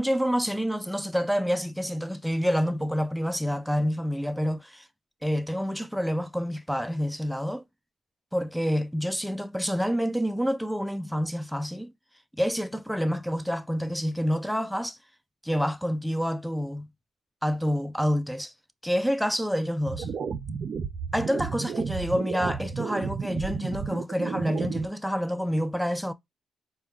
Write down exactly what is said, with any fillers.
mucha información y no, no se trata de mí, así que siento que estoy violando un poco la privacidad acá de mi familia, pero eh, tengo muchos problemas con mis padres de ese lado, porque yo siento personalmente ninguno tuvo una infancia fácil y hay ciertos problemas que vos te das cuenta que si es que no trabajas, llevas contigo a tu, a tu adultez, que es el caso de ellos dos. Hay tantas cosas que yo digo, mira, esto es algo que yo entiendo que vos querés hablar, yo entiendo que estás hablando conmigo para eso,